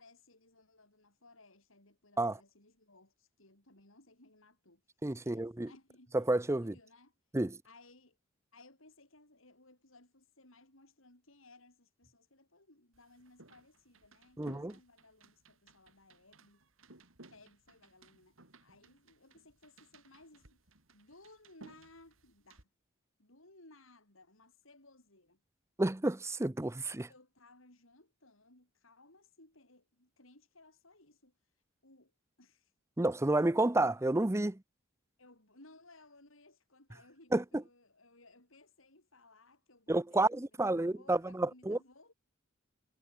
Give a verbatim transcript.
aparece eles andando na floresta, e depois Ah, aparece eles mortos, que eu também não sei quem matou. sim, sim, eu vi. Essa parte eu Tu vi. viu, né? Vi. Aí, aí eu pensei que a- o episódio fosse ser mais mostrando quem eram essas pessoas, que depois dá mais ou menos parecida, né? Quem são Uhum. os vagalumes, que é o pessoal lá da Abby, que a Abby foi vagalume, né? Aí eu pensei que fosse ser mais isso. Do nada, do nada, uma ceboseira. Ceboseira. Eu tava jantando, calma assim, pe- crente que era só isso. O, Não, você não vai me contar. Eu não vi. eu, não, não é, eu não ia te contar, eu ri, porque eu, eu, eu, eu pensei em falar que eu Eu botei quase falei, no tava fogo, a na comida ponta. voltou.